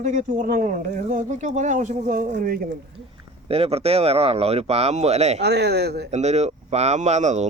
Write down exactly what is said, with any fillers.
എന്തൊക്കെ ചൂർണങ്ങളുണ്ട്, എന്തൊക്കെ പല ആവശ്യങ്ങൾക്ക് ഉപയോഗിക്കുന്നുണ്ട്. ഇതിന് പ്രത്യേക നിറമാണല്ലോ, ഒരു പാമ്പ് അല്ലേ? അതെ അതെ അതെ, എന്തൊരു പാമ്പാന്നാ തോന്നുന്നു.